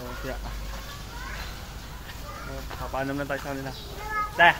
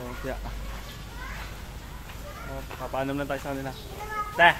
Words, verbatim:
So, kaya, uh, papanom lang tayo sa kanila. Te!